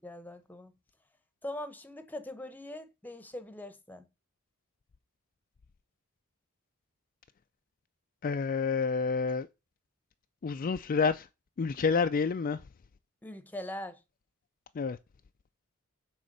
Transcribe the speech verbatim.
geldi aklıma. Tamam, şimdi kategoriyi değişebilirsin. Ee, Uzun sürer. Ülkeler diyelim mi? Ülkeler. Evet.